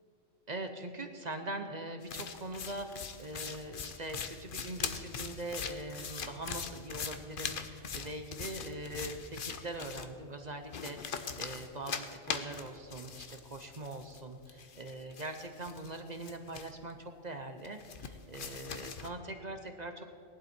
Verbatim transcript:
Evet, çünkü senden, eee, birçok konuda, eee, işte, kötü bir gün geçirdiğinde, eee, daha nasıl iyi olabilirim ile ilgili, eee, teknikler öğrendim. Özellikle, eee, bazı sporlar olsun, işte, koşma olsun, eee, gerçekten bunları benimle paylaşman çok değerli. Eee, sana tekrar tekrar çok